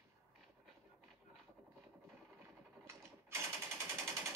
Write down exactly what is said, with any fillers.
(no speech)